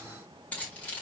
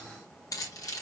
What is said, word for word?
(no speech)